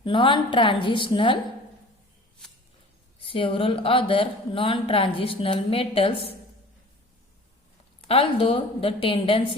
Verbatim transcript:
non-transitional, several other non-transitional metals, although the tendency